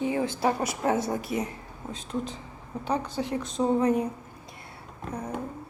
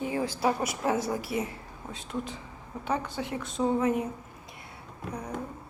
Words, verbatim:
І ось також пензлики ось тут отак зафіксовані.